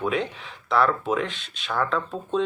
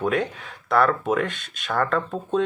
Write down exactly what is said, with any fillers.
পরে তারপরে শাহটা পুকুরে